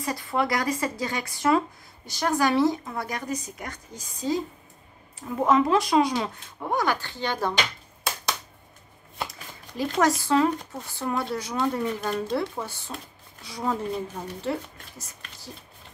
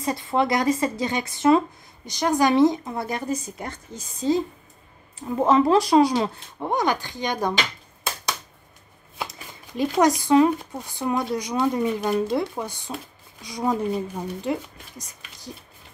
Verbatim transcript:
Cette fois, gardez cette direction. Chers amis, on va garder ces cartes ici. Un bon, un bon changement. On va voir la triade. Les poissons pour ce mois de juin deux mille vingt-deux. Poissons, juin deux mille vingt-deux. Qu'est-ce qui